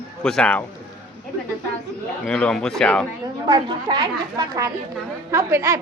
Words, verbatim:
ผู้สาวเมื่อรวมผู้สาวบัดสุดท้ายมาขันเขาเป็นไอ้